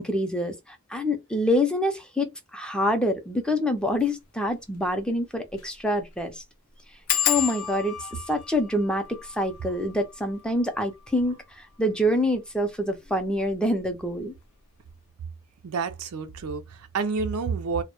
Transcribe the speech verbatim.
increases and laziness hits harder because my body starts bargaining for extra rest. Oh my god, it's such a dramatic cycle that sometimes I think the journey itself is funnier than the goal. That's so true. And you know what?